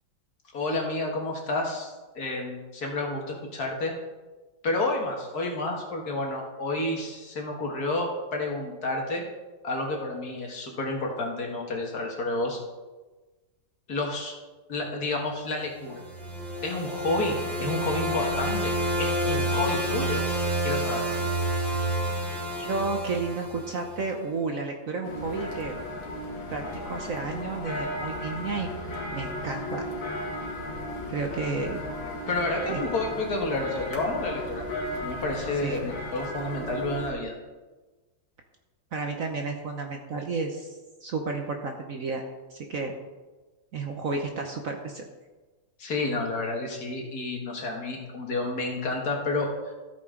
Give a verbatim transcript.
Hola amiga, ¿cómo estás? Eh, siempre me gusta escucharte, pero hoy más, hoy más, porque bueno, hoy se me ocurrió preguntarte algo que para mí es súper importante y me gustaría saber sobre vos. Los, la- digamos, la lectura. ¿Es un hobby? ¿Es un hobby importante? ¿Es un hobby tuyo? Quiero saber. Yo, qué lindo escucharte. Uh, la lectura es un hobby que practico hace años, desde muy niña y me encanta. Creo que Pero la verdad que es un hobby eh, espectacular, o sea, yo amo la lectura. Me sí, parece algo fundamental luego en la vida. para mí también es fundamental y es súper importante en mi vida. Así que es un hobby que está súper presente. Sí, no, la verdad que sí, y no sé, a mí, como te digo, me encanta, pero